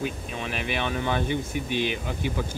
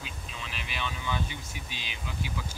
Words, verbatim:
Oui, et on avait, on a mangé aussi des hockey-pockey.